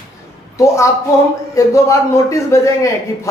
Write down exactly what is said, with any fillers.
तो आपको हम एक दो बार नोटिस भेजेंगे कि